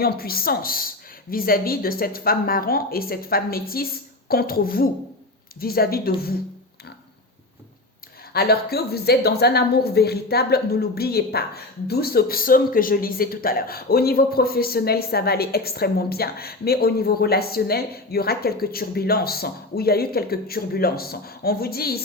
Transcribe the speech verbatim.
en puissance vis-à-vis de cette femme marron et cette femme métisse contre vous, vis-à-vis de vous. Alors que vous êtes dans un amour véritable, ne l'oubliez pas. D'où ce psaume que je lisais tout à l'heure. Au niveau professionnel, ça va aller extrêmement bien. Mais au niveau relationnel, il y aura quelques turbulences. Ou il y a eu quelques turbulences. On vous dit ici,